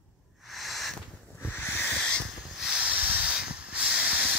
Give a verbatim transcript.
(no speech)